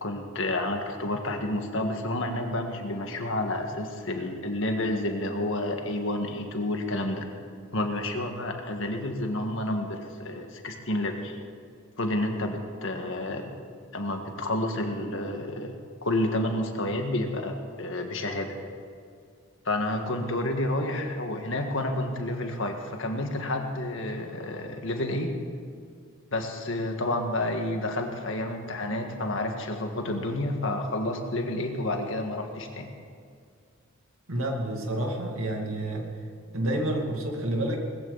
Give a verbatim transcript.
كنت عملت اختبار تحديد مستوى، بس هم هناك بقى مش بيمشوها على أساس الليفلز اللي هو إيه وان إيه تو والكلام ده، هما بيمشوها بقى as levels إن هما numbers ستاشر ليفل. المفروض إن أنت بت أما بتخلص كل تمن مستويات بيبقى بشهادة. فأنا كنت اوريدي رايح هناك وأنا كنت ليفل فايف، فكملت لحد ليفل ايه، بس طبعا بقى ايه دخلت في أيام امتحانات فمعرفتش أظبط الدنيا، فخلصت ليفل ايت وبعد كده مروحتش تاني. لا بصراحة يعني دايما الكورسات خلي بالك